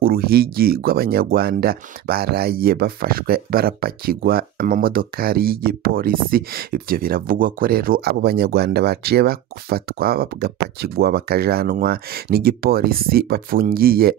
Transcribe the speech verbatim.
uruhigi rw'abanyarwanda baraye bafashwe barapakirwa amamodokari y'igipolisi. Ivyo biravugwa ko rero abo banyarwanda baciye bafatwa bagapakirwa bakajanwa n'igipolisi bapfungiye